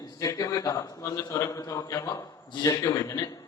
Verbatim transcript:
डिजेक्टिव हुए कहा, उसके बाद में सौरभ पूछा वो क्या हुआ, डिजेक्टिव हुए, यानी